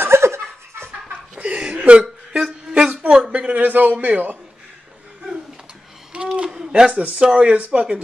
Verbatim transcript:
Look, his his fork bigger than his whole meal. That's the sorriest fucking